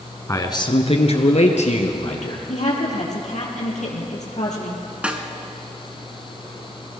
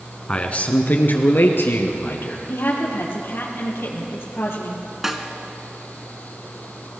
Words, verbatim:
I have something to relate to you, my dear. He had with us a cat and a kitten, its progeny.